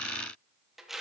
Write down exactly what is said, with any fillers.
(no speech)